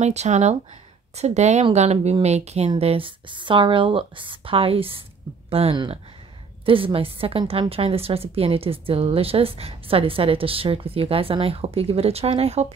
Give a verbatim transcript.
my channel. Today I'm gonna be making this sorrel spice bun. This is my second time trying this recipe and it is delicious, so I decided to share it with you guys, and I hope you give it a try, and I hope